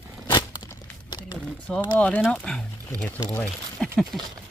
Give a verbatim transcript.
สวเลยเนาะเห็ดสูงไว้